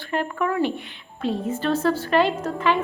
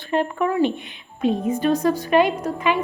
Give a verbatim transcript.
Subscribe করোনি, please do subscribe. তো thank